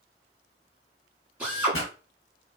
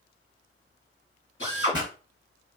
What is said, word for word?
(no speech)